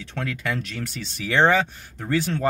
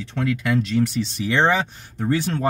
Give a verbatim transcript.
twenty ten G M C Sierra. The reason why